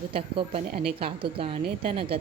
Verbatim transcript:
తక్కువ పని అని కాదు కానీ తన